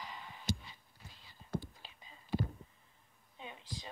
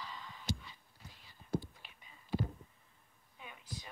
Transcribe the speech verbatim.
Okay, so